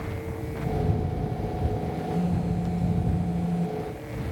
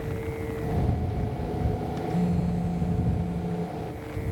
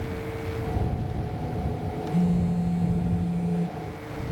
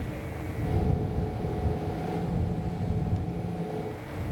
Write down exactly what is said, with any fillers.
(no speech)